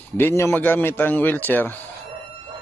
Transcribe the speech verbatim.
Hindi nyo magamit ang wheelchair